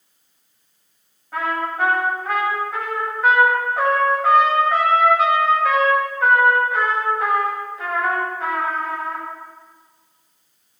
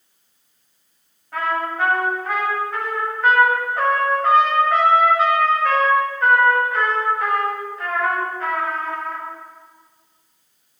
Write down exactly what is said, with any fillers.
(no speech)